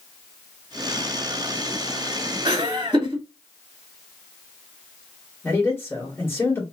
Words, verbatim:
And he did so, and soon the